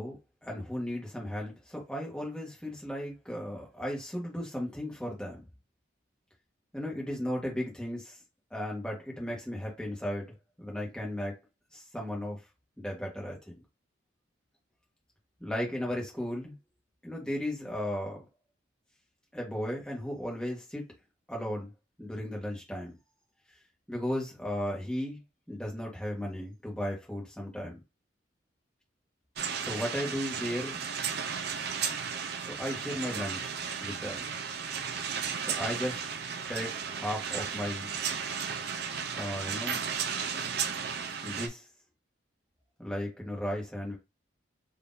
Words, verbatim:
and who need some help. So I always feels like uh, I should do something for them. You know, it is not a big things, and but it makes me happy inside when I can make someone of day better. I think, like in our school, you know, there is uh, a boy and who always sit alone during the lunchtime because uh, he does not have money to buy food sometime. So what I do is there, so I share my lunch with them. So I just take half of my, uh, you know, this like you know rice and